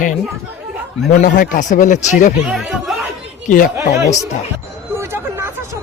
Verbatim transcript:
মনে হয় কাছে বেলে ছিঁড়ে ফেলবে। কি একটা অবস্থা।